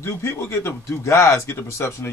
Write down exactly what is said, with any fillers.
Do people get the, do guys get the perception of